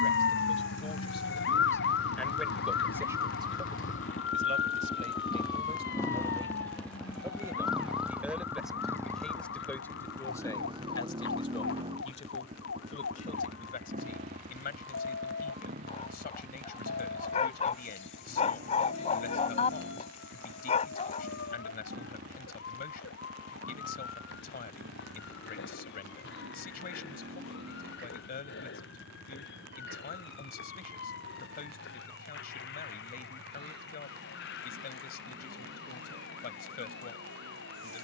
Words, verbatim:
wrecks the most gorgeous uniforms, and when he got possession of his property, his love displayed became almost unalterable. Oddly enough, the Earl of Blessington became as devoted to D'Orsay as did his dog, beautiful, full of Celtic vivacity, imaginative and eager. Such a nature as hers would in the end stop unless her heart could be deeply touched and unless all her pent-up emotion could give itself up entirely in the great surrender. The situation was complicated by the Earl of Blessington, who, entirely unsuspicious, proposed that the Count should marry Lady Harriet Gardiner, his eldest legitimate daughter, by his first wife, with a